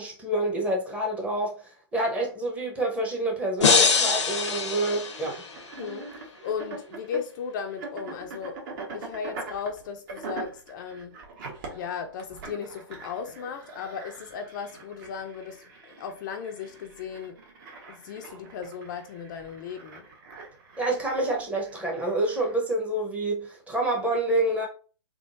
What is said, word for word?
spüren, wie ist er jetzt gerade drauf. Der hat echt so wie per verschiedene Persönlichkeiten. Ja. Mhm. Und wie gehst du damit um? Also ich höre jetzt raus, dass du sagst, ähm, ja, dass es dir nicht so viel ausmacht, aber ist es etwas, wo du sagen würdest, auf lange Sicht gesehen, siehst du die Person weiterhin in deinem Leben? Ja, ich kann mich halt schlecht trennen. Also es ist schon ein bisschen so wie Traumabonding, ne?